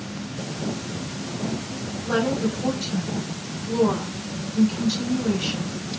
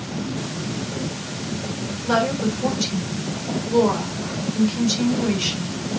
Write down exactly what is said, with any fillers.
Letter with fourteen. Laura. In continuation.